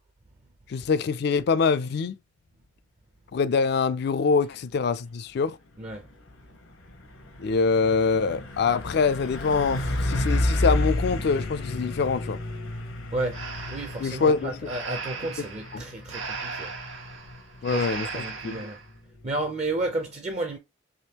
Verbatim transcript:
Je sacrifierai pas ma vie pour être derrière un bureau, et cetera. Ça, c'est sûr. Ouais. Et euh, après, ça dépend. Si c'est si c'est à mon compte, je pense que c'est différent, tu vois. Ouais, oui, Le forcément, choix. à, le choix- à- à ton compte, ça doit être très très compliqué. Ouais, Ça, ouais, c'est le très choix. compliqué. Mais, en- mais ouais, comme je t'ai dit, moi,